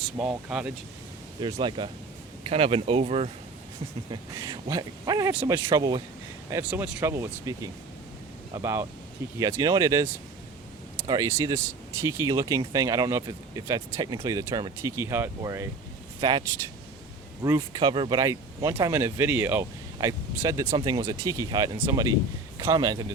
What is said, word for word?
small cottage. There's like a kind of an over. why, why do I have so much trouble with? I have so much trouble with speaking about tiki huts. You know what it is? All right, you see this tiki-looking thing? I don't know if it, if that's technically the term, a tiki hut or a thatched roof cover. But I one time in a video, I said that something was a tiki hut, and somebody commented